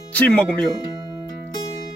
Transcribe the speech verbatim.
찜 먹으며